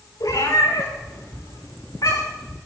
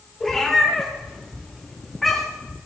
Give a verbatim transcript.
(no speech)